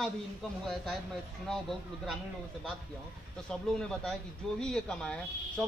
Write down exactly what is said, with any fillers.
अभी इनकम हुआ है, शायद मैं सुना हूँ बहुत ग्रामीण लोगों से बात किया हूँ तो सब लोगों ने बताया कि जो भी ये कमाए हैं सब